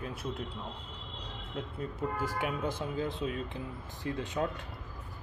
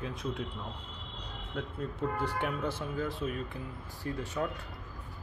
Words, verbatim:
You can shoot it now. Let me put this camera somewhere so you can see the shot.